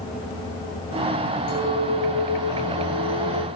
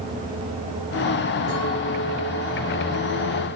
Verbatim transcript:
(no speech)